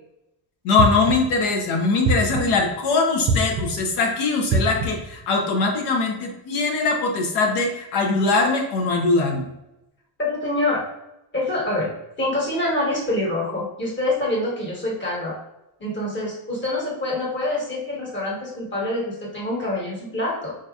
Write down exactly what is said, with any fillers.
No, no me interesa. A mí me interesa arreglar con usted. Usted está aquí, usted es la que automáticamente tiene la potestad de ayudarme o no ayudarme. Pero señor, eso, a ver, si en cocina nadie es pelirrojo y usted está viendo que yo soy calva, entonces usted no se puede, no puede decir que el restaurante es culpable de que usted tenga un cabello en su plato.